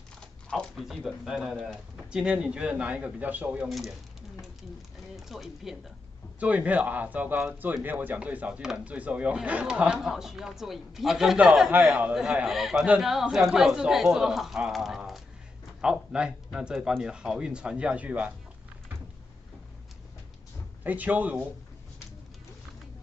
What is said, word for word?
好，笔记本，来来来，今天你觉得哪一个比较受用一点？嗯，影呃做影片的。做影片啊，糟糕，做影片我讲最少，居然最受用。因为我刚好需要做影片。啊，真的、哦，太好了，太好了，反正这样就有收获了。啊啊啊！好，来，那再把你的好运传下去吧。哎，秋如。